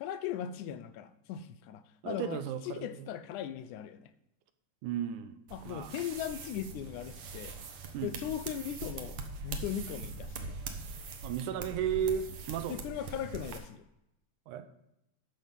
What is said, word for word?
辛ければチゲなのかな。そうから。あ、だからチゲっつったら辛いイメージあるよね。うん。あ、でも天山チゲっていうのがあるって、うん、朝鮮味噌の味噌煮込みだし。あ、味噌鍋へー、まそう。これは辛くないらしいよ。え？